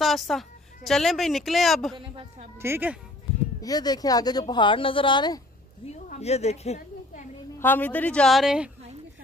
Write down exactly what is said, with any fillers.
आस्ता आस्ता चलें भाई, निकले अब, ठीक है। ये देखें आगे जो पहाड़ नजर आ रहे हैं, ये देखें हम इधर ही जा रहे हैं।